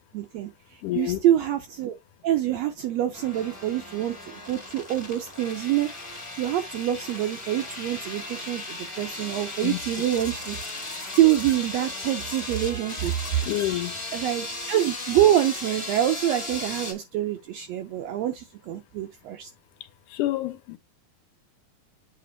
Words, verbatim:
anything. You Yeah. still have to, yes, you have to love somebody for you to want to go through all those things. You know, you have to love somebody for you to want to be patient with the person, or for you to even want to still be in that toxic relationship. Mm. Like, just go on first. I also, I think I have a story to share, but I want you to conclude first. So